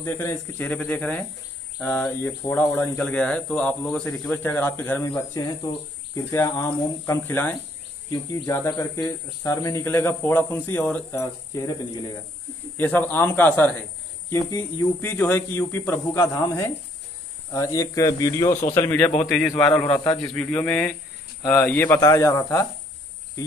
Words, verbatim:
देख रहे हैं, इसके चेहरे पे देख रहे हैं आ, ये फोड़ा वोड़ा निकल गया है। तो आप लोगों से रिक्वेस्ट है, अगर आपके घर में बच्चे हैं तो कृपया आम ओम कम खिलाएं, क्योंकि ज्यादा करके सर में निकलेगा फोड़ा फुंसी और चेहरे पे निकलेगा। ये सब आम का असर है, क्योंकि यूपी जो है कि यूपी प्रभु का धाम है। एक वीडियो सोशल मीडिया बहुत तेजी से वायरल हो रहा था, जिस वीडियो में ये बताया जा रहा था